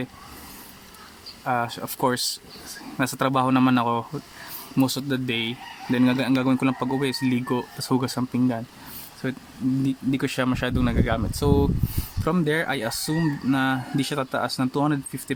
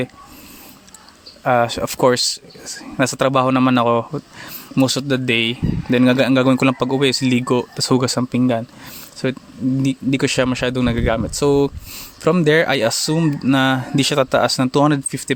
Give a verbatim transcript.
uh, of course nasa trabaho naman ako most of the day. Then ang gagawin ko lang pag uwi is ligo, tas hugas ng pinggan. So di, di ko siya masyadong nagagamit. So from there I assumed na di siya tataas ng two hundred fifty